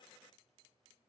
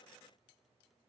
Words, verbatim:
(no speech)